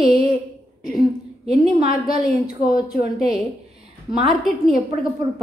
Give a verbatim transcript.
ఎన్ని మార్గాలు ఎంచుకోవచ్చు అంటే మార్కెట్ని ఎప్పటికప్పుడు